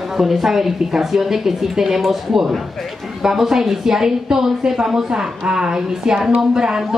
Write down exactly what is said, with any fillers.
con esa verificación de que sí tenemos quórum. Vamos a iniciar entonces, vamos a, a iniciar nombrando